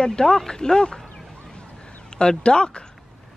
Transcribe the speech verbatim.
A duck, look. A duck.